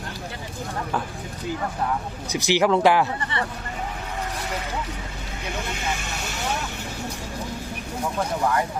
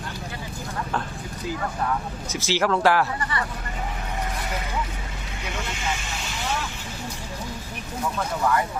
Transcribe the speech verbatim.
สิบสี่ครับหลวงตาเขาก็ถวาย